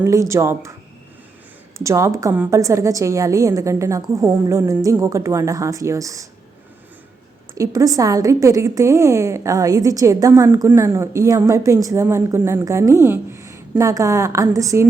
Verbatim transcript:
Only job job కంపల్సరిగా చేయాలి, ఎందుకంటే నాకు హోమ్ లోన్ ఉంది ఇంకొక టూ అండ్ హాఫ్ ఇయర్స్. ఇప్పుడు శాలరీ పెరిగితే ఇది చేద్దాం అనుకున్నాను, ఈ అమ్మాయి పెంచుదాం అనుకున్నాను, కానీ నాకు అంత సీన్